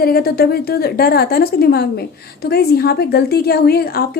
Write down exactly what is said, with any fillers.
करेगा तो तभी तो डर आता है ना उसके दिमाग में। तो गाइस यहाँ पे गलती क्या हुई है, आपके